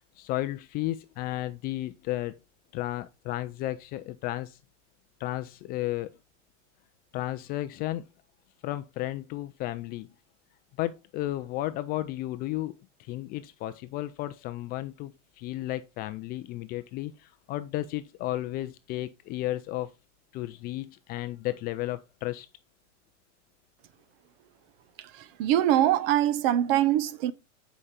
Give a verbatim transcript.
Soil fees and the, the tra- transaction trans trans uh, transaction from friend to family. But uh, what about you? Do you think it's possible for someone to feel like family immediately, or does it always take years of to reach and that level of trust? You know, I sometimes think